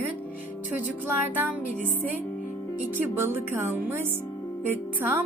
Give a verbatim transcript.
Çocuklardan birisi iki balık almış ve tam